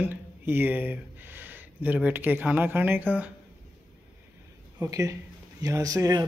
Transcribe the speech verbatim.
ये इधर बैठ के खाना खाने का। ओके, यहाँ से